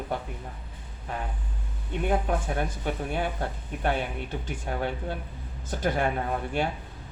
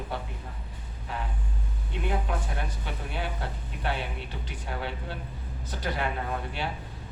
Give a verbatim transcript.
Nah, nah ini kan pelajaran sebetulnya bagi kita yang hidup di Jawa itu kan sederhana, maksudnya